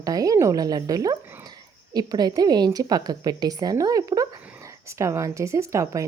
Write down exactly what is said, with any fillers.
ఉంటాయి నువ్వుల లడ్డూలు. ఇప్పుడైతే వేయించి పక్కకు పెట్టేసాను. ఇప్పుడు స్టవ్ ఆన్ చేసి స్టవ్ పైన